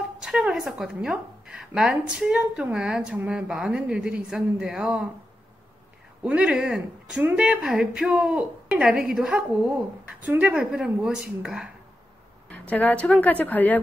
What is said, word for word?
촬영을 했었거든요. 만 칠 년 동안 정말 많은 일들이 있었는데요. 오늘은 중대 발표의 날이기도 하고, 중대 발표란 무엇인가? 제가 최근까지 관리하고